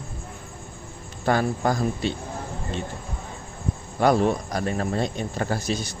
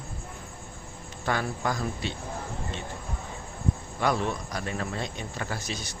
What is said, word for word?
tanpa henti gitu. Lalu ada yang namanya integrasi